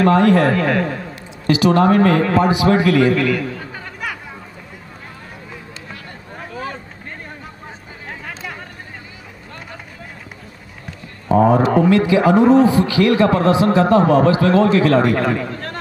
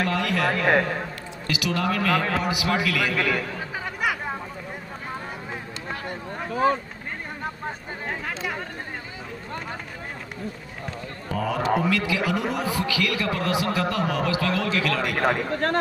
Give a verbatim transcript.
आई है इस टूर्नामेंट में पार्टिसिपेट के लिए। और उम्मीद के अनुरूप खेल का प्रदर्शन करता हुआ वेस्ट बंगाल के खिलाड़ी